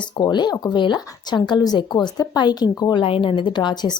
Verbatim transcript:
చేసుకోవాలి. ఒకవేళ చంక లూజ్ ఎక్కువ వస్తే పైకి ఇంకో లైన్ అనేది డ్రా చేసుకోవాలి.